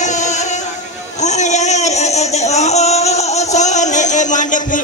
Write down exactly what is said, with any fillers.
आया रे दो सोने मंड